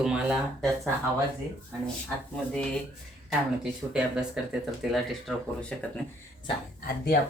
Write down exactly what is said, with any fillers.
तुम्हाला त्याचा आवाज येईल आणि आतमध्ये काय म्हणते छोटे अभ्यास करते तर तिला डिस्टर्ब करू शकत नाही. चालेल, आधी आपण